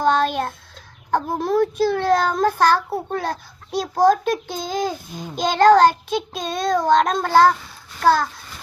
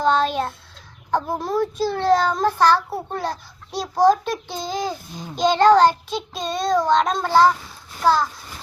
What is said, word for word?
வாயா அப்போ மூச்சு விடாம சாக்குக்குள்ள அப்படியே போட்டுட்டு ஏதோ வச்சுட்டு உடம்புலாம் கா